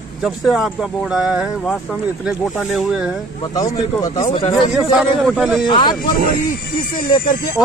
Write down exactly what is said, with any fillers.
जब से आपका बोर्ड आया है वास्तव में इतने घोटाले हुए हैं। बताओ मेरे को बताओ, ये, ये सारे घोटाले इक्कीस से लेकर के